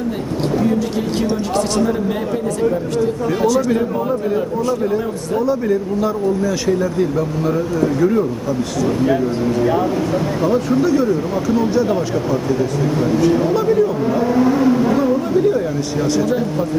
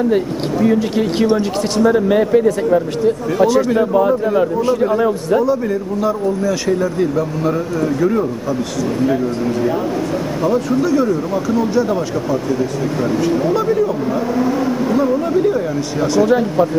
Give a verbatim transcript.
De bir önceki iki yıl önceki seçimlerde M H P destek vermişti. E, olabilir, olabilir, verdi. olabilir, olabilir, olabilir. Bunlar olmayan şeyler değil. Ben bunları e, görüyorum. Tabii siz de bunu gördüğünüz gibi. Ama şunu da görüyorum. Akın Olcay da başka partiye destek vermişti. Olabiliyor bunlar. Bunlar olabiliyor yani siyaset. Olcay hangi parti?